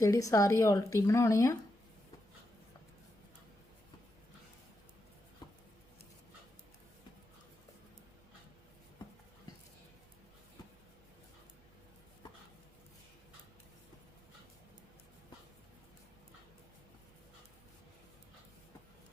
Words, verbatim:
ਜਿਹੜੀ ਸਾਰੀ ਉਲਟੀ ਬਣਾਉਣੀ ਆ।